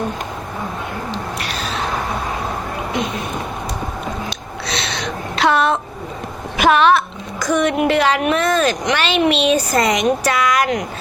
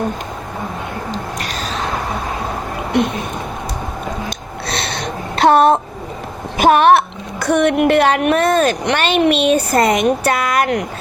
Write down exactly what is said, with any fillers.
เพราะเพราะคืนเดือนมืดไม่มีแสงจันทร์